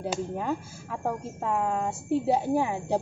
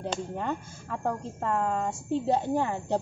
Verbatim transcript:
darinya, atau kita setidaknya dapat